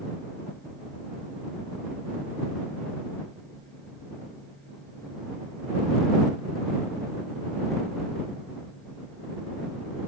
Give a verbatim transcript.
(no speech)